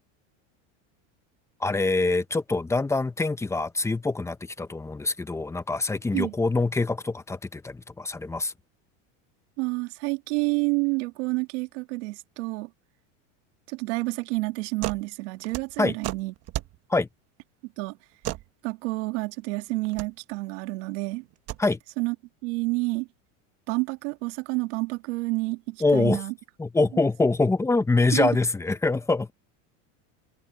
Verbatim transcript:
あれ、ちょっとだんだん天気が梅雨っぽくなってきたと思うんですけど、なんか最近旅はい。行の計画とか立ててたりとかされます？まあ、最近旅行の計画ですと、ちょっとだいぶ先になってしまうんですが、じゅうがつはい、ぐらいに、はい、えっと、学校がちょっと休みが期間があるので、はい。その時に万博、大阪の万博に行きたいおーなって考えてます。おー、メジャーですね。